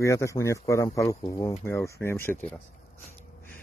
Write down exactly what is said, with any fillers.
Ja też mu nie wkładam paluchów, bo ja już miałem szyty raz.